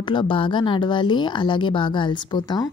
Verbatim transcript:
లో బాగా నడవాలి, అలాగే బాగా అలసిపోతాం.